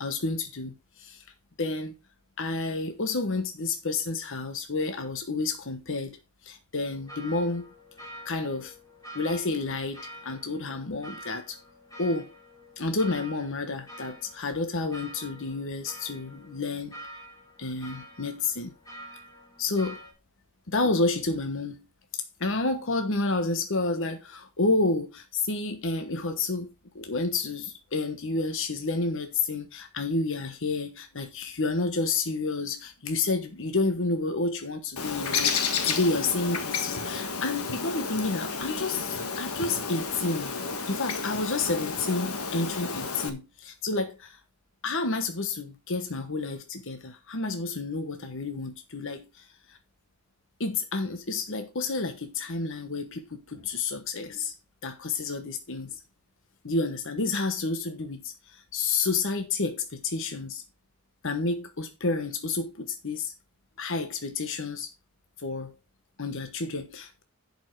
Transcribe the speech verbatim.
I was going to do. Then I also went to this person's house where I was always compared. Then the mom kind of, will I say, lied and told her mom that, oh, and told my mom rather that her daughter went to the U S to learn um, medicine. So that was what she told my mom. And my mom called me when I was in school. I was like, oh, see, um, Ihotu went to um, the U S, she's learning medicine, and you, you are here. Like, you are not just serious. You said you don't even know what what you want to do. Today you are saying this. And it got me thinking that I'm just, I'm just eighteen. In fact, I was just seventeen, entering eighteen. So, like, how am I supposed to get my whole life together? How am I supposed to know what I really want to do? Like, it's and it's, it's like also like a timeline where people put to success that causes all these things. Do you understand? This has to also do with society expectations that make us parents also put these high expectations for on their children.